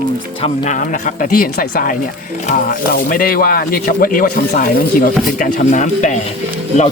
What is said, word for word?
ทำน้ำนะครับแต่ที่เห็นใส่ทรายเนี่ยเราไม่ได้ว่าเรียกว่าเรียกว่าทำทรายจริงๆเราเป็นการทำน้ำแต่เรา